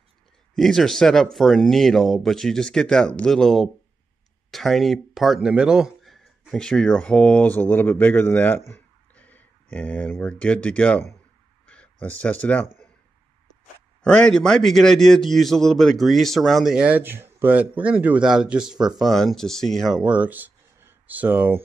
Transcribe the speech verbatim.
These are set up for a needle, but you just get that little tiny part in the middle. Make sure your hole's a little bit bigger than that. And we're good to go. Let's test it out. All right, it might be a good idea to use a little bit of grease around the edge, but we're going to do without it just for fun to see how it works. So